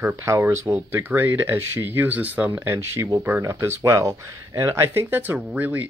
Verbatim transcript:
her powers will degrade as she uses them, and she will burn up as well. And I think that's a really